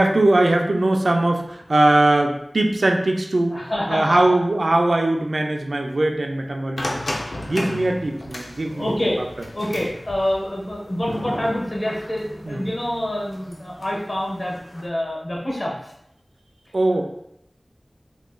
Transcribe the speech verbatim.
have to I have to know some of uh, tips and tricks to uh, how how I would manage my weight and metabolism. Give me a tip. Give me okay. a tip. Okay. Uh, what what I would suggest is mm. you know uh, I found that the the push-ups. Oh.